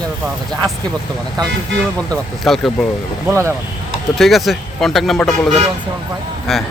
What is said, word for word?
আজকে বর্তমানে কালকে কি হবে বলতে পারতেছি কালকে বলা যাবে না। তো ঠিক আছে, কন্ট্যাক্ট নাম্বারটা বলে দেন। হ্যাঁ